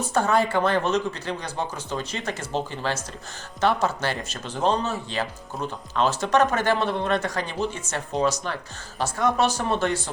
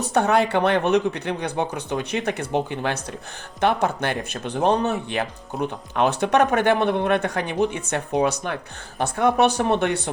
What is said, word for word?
Проста гра, яка має велику підтримку як з боку користувачів, так і з боку інвесторів та партнерів, що безумовно є круто. А ось тепер перейдемо до конкурента Honeywood, і це Forest Knight. Ласкаво просимо до лісу.